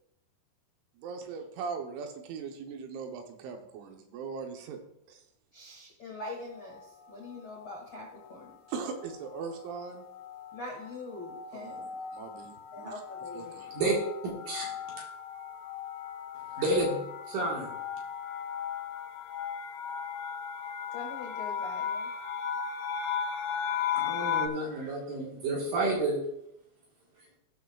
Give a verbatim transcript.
Bro said power. That's the key that you need to know about the Capricorns. Bro already said. Enlighten us. What do you know about Capricorn? It's the earth sign. Not you. Him. My B. They. They the sign. Go ahead, Josiah. I don't know nothing about them. They're fighting.